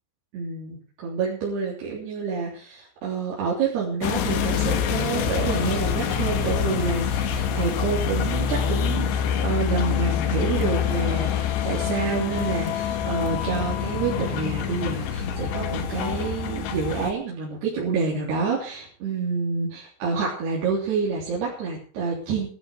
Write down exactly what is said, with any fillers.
Ừm, còn bên tui là, kiểu như là, ờ, ở cái phần đó thì nó sẽ có đỡ gần như là mắc hơn, bởi vì là thầy cô cũng chắc cũng, ờ, giận mình, kiểu như là, là tại sao như là, ờ, cho cái quyết định là bây giờ sẽ có một cái dự án hoặc là một cái chủ đề nào đó, ừm, ờ, hoặc là đôi khi là sẽ bắt là, ờ, chuyên